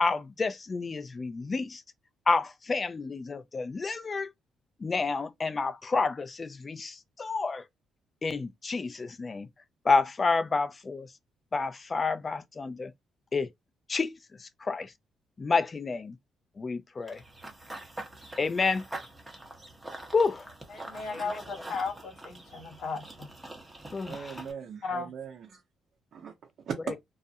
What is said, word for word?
Our destiny is released. Our families are delivered now, and our progress is restored in Jesus' name. By fire, by force, by fire, by thunder, in Jesus Christ's mighty name we pray. Amen. Whew. Amen. That was a powerful teaching, Apostle. Amen. Amen. Great.